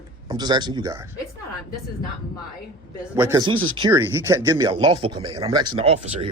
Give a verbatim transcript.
I'm just asking you guys. It's not, this is not my business. Wait, because he's a security. He can't give me a lawful command. I'm asking the officer here.